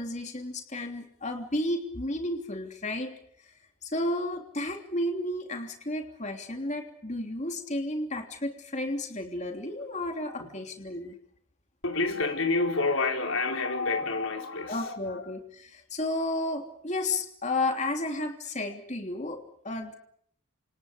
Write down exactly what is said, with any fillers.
conversations can uh, be meaningful, right? So that made me ask you a question that do you stay in touch with friends regularly or uh, occasionally? Please continue for a while. I am having background noise, please. Okay, okay. So, yes, uh, as I have said to you, uh,